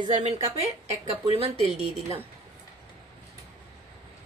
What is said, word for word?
Measurement কাপে এক cup পরিমাণ তেল দিয়ে দিলাম।